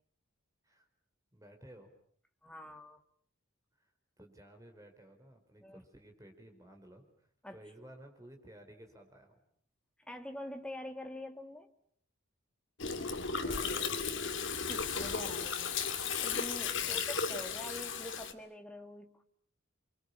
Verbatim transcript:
बैठे हो? हाँ। तो जहाँ भी बैठे हो ना, अपनी हम्म। कुर्सी की पेटी बांध लो। तो इस अच्छा। बार मैं पूरी तैयारी के साथ आया हूँ। ऐसी कौन सी तैयारी कर ली है तुमने? मुझे आ रही है। लेकिन सो सकते हो क्या? अभी जो सपने देख रहे हो?